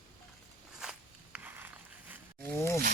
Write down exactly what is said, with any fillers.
โอ้